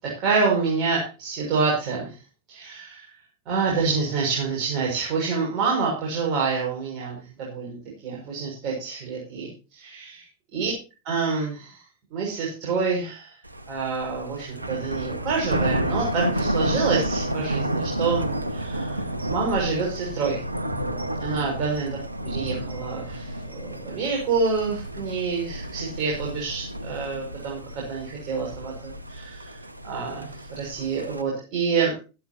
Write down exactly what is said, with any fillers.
Такая у меня ситуация. А, даже не знаю, с чего начинать. В общем, мама пожилая у меня довольно-таки, восемьдесят пять лет ей. И, ам, мы с сестрой, а, в общем-то, за ней ухаживаем, но так сложилось по жизни, что мама живет с сестрой. Она давным-давно переехала в Америку к ней, к сестре, то бишь, э, потому как одна не хотела оставаться а, в России. Вот. И